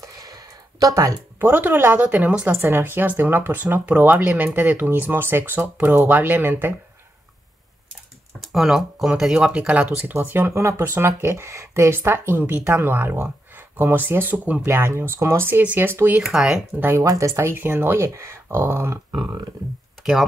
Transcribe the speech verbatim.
Total, por otro lado tenemos las energías de una persona probablemente de tu mismo sexo, probablemente, o no, como te digo, aplícala a tu situación, una persona que te está invitando a algo, como si es su cumpleaños, como si, si es tu hija, ¿eh? Da igual, te está diciendo, oye, oh, que vamos